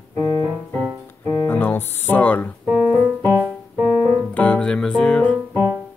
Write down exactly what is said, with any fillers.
Maintenant Sol, deuxième mesure,